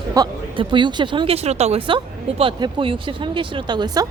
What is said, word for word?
어? 대포 육십삼 개 실었다고 했어? 오빠 대포 육십삼 개 실었다고 했어?